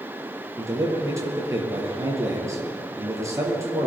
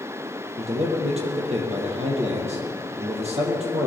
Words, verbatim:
He deliberately took the pig by the hind legs, and with a sudden twirl